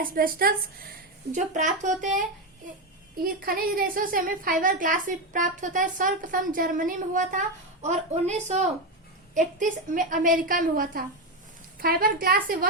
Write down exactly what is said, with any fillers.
Asbestos जो प्राप्त होते हैं, ये खनिज रेशों से हमें फाइबर ग्लास भी प्राप्त होता है। सर्वप्रथम जर्मनी में हुआ था और उन्नीस सौ इकतीस में अमेरिका में हुआ था। फाइबर ग्लास से